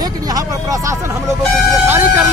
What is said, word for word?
लेकिन यहाँ पर प्रशासन हम लोगों को गिरफ्तारी कर